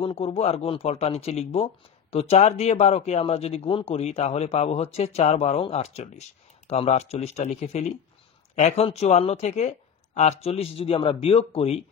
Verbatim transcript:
গুণ করব আর গুণফলটা নিচে লিখব। তো চার দিয়ে বারোকে আমরা যদি গুণ করি তাহলে পাবো হচ্ছে চার বারং আটচল্লিশ। তো আমরা আটচল্লিশটা লিখে ফেলি। এখন চুয়ান্ন থেকে আটচল্লিশ যদি আমরা বিয়োগ করি